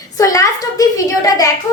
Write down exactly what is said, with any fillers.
So last of the ভিডিওটা দেখো।